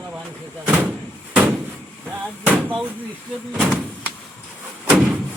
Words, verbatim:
पाऊस दिसत नाही.